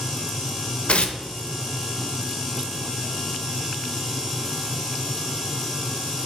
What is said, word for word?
(no speech)